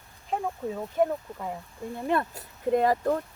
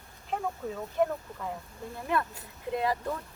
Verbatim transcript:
해놓고 이렇게 해놓고 가요. 왜냐면 그래야 또